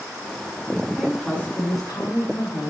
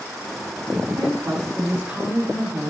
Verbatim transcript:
Handcuffs in his calming cover